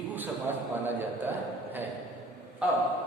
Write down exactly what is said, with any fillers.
द्विगु समास माना जाता है। अब